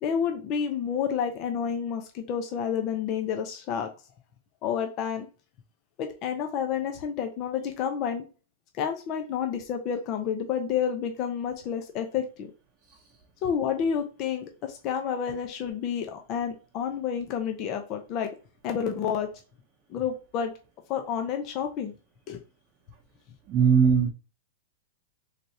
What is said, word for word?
They would be more like annoying mosquitoes rather than dangerous sharks. Over time, with enough awareness and technology combined, scams might not disappear completely, but they will become much less effective. So, what do you think a scam awareness should be an ongoing community effort, like neighborhood watch group, but for online shopping? Mm,